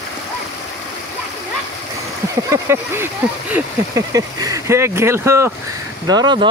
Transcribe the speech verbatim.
हे गेलो धरो धरो।